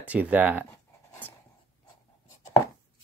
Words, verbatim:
to that.